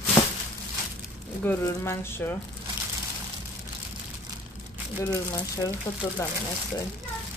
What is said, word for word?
গরুর মাংস গরুর মাংসের কত দাম আছে